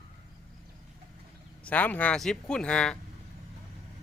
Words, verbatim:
สามห้าสิบคูณห้า